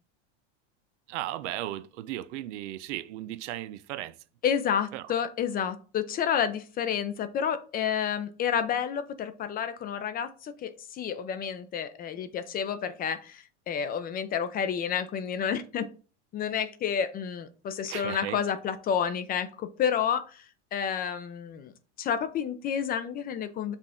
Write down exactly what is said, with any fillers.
Ah vabbè, od oddio, quindi sì, undici anni di differenza. Però Esatto, esatto. C'era la differenza, però, ehm, era bello poter parlare con un ragazzo che sì, ovviamente, ehm, gli piacevo perché, ehm, ovviamente ero carina, quindi non è non è che, mhmm, fosse solo una okay. cosa platonica, ecco, però, ehm, c'era proprio intesa anche nelle conv